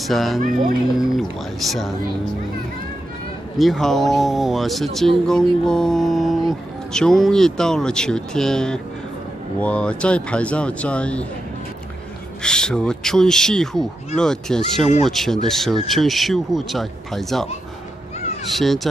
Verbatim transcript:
山外山，你好，我是金公公。终于到了秋天，我在拍照，在蛇村西湖乐天生活圈的蛇村西湖在拍照。现在。